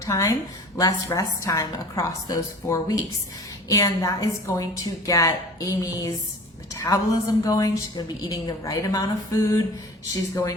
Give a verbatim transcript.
time, less rest time across those four weeks. And that is going to get Amy's metabolism going. She's going to be eating the right amount of food. She's going